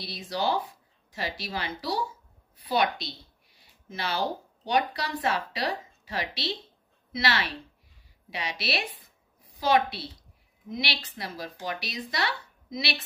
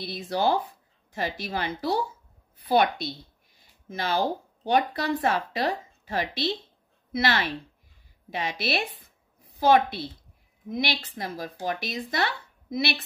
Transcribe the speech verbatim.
series of thirty-one to forty. Now what comes after thirty-nine? That is forty. Next number forty is the next